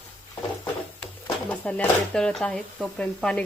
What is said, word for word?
मसाले आपले तळत आहेत तोपर्यंत पाणी